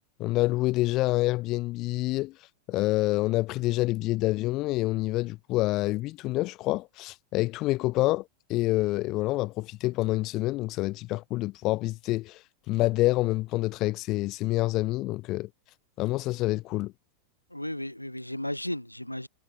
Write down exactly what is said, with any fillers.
On a loué déjà un Airbnb, euh, on a pris déjà les billets d'avion et on y va du coup à huit ou neuf je crois, avec tous mes copains. Et, euh, et voilà, on va profiter pendant une semaine, donc ça va être hyper cool de pouvoir visiter Madère en même temps d'être avec ses, ses meilleurs amis. Donc euh, vraiment, ça, ça va être cool. Oui, oui, oui, oui, j'imagine, j'imagine.